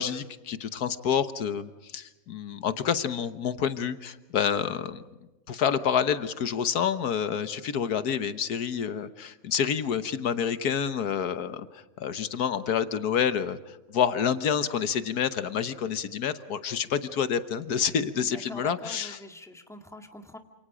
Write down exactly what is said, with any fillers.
magique qui te transporte, heu, mmh, en tout cas, c'est mon mon point de vue. Ben, pour faire le parallèle de ce que je ressens, heu, il suffit de regarder, beh, une série, heu, une série ou un film américain, heu heu, justement en période de Noël, heu, voir l'ambiance qu'on essaie d'y mettre et la magie qu'on essaie d'y mettre. Bon, je suis pas du tout adepte, hein, de ces de ces D'accord, films-là. d'accord, je je je je comprends, je comprends.